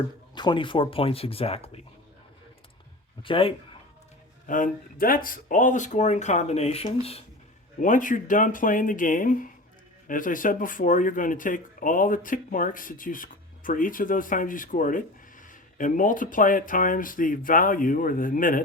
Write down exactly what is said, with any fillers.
twenty-four points exactly. Okay, and that's all the scoring combinations. Once you're done playing the game, as I said before, you're going to take all the tick marks that you for each of those times you scored it and multiply it times the value or the minute